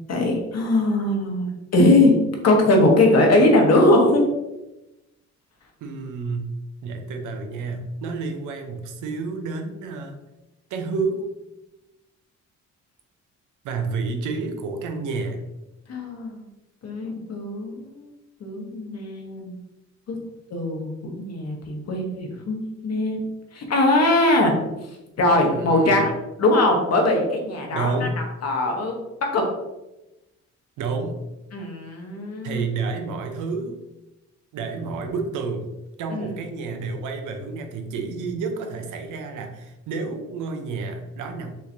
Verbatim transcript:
Đấy. Ê, có thêm một cái gợi ý nào nữa không? Ừm, vậy từ từ nha, nó liên quan một xíu đến ờ, cái hướng và vị trí của căn nhà. Cái hướng hướng nam, bức tường của nhà thì quay về hướng nam. À, rồi màu trắng Ừm, đúng không? Bởi vì cái nhà đó nó đúng, nằm ở Bắc Cực. đúng. Ừm, Thì để mọi thứ, để mọi bức tường trong một ừm, cái nhà đều quay về hướng nam thì chỉ duy nhất có thể xảy ra là nếu ngôi nhà đó nằm